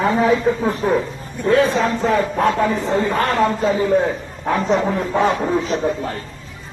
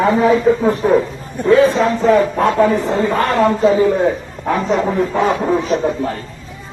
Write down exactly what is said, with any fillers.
आम्ही ऐकत नसतो. हेच आमचं पाप आणि संविधान आमच्या लिहिलंय. आमचा कोणी पाप होऊ शकत नाही.